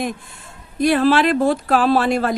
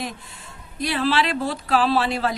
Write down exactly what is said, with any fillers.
ये हमारे बहुत काम आने वाली